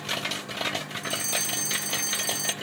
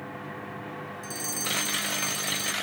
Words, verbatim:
(no speech)